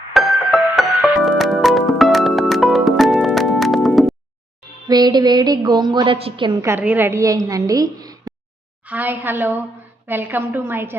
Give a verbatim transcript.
వేడి వేడి గోంగూర chicken curry ready అయిందండి. Hi hello welcome to my channel.